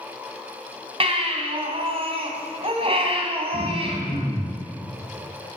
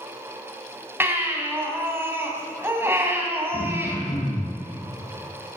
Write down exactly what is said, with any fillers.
(no speech)